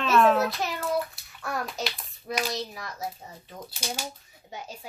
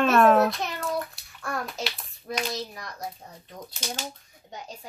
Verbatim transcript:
This is a channel. Um, it's really not like an adult channel, but it's like